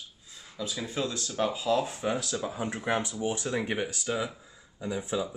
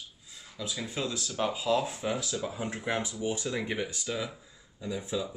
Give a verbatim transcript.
I'm just going to fill this about half first, so about one hundred grams of water, then give it a stir, and then fill up